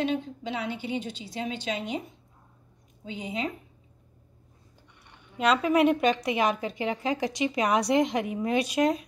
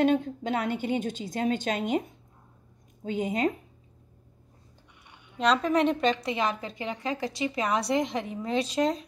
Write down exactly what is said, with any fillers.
बनाने के लिए जो चीज़ें हमें चाहिए वो ये हैं। यहाँ पे मैंने प्रेप तैयार करके रखा है। कच्ची प्याज है, हरी मिर्च है,